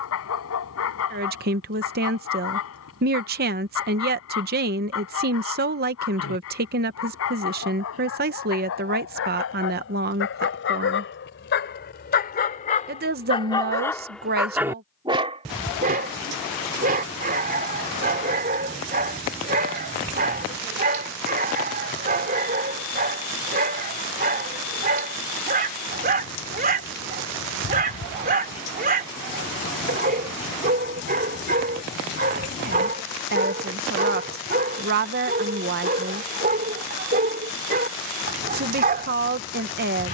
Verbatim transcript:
The carriage came to a standstill. Mere chance, and yet to Jane it seemed so like him to have taken up his position precisely at the right spot on that long platform. It is the most graceful. Alice interrupts, rather unwisely. To be called an egg